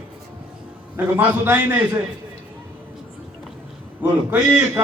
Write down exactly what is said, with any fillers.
માસુદ અહીં નહીં છે. બોલો કઈ